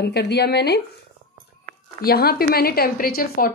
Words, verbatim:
बंद कर दिया मैंने। यहाँ पे मैंने टेम्परेचर